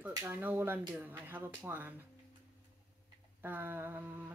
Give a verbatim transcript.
Look, I know what I'm doing. I have a plan. Um,